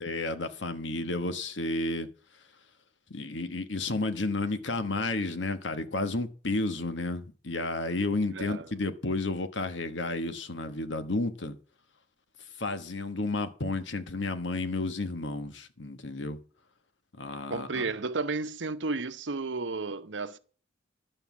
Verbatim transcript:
é a da família, você. E, e- isso é uma dinâmica a mais, né, cara? E quase um peso, né? E aí eu entendo É, que depois eu vou carregar isso na vida adulta, fazendo uma ponte entre minha mãe e meus irmãos, entendeu? Ah, compreendo. Eu também sinto isso nessa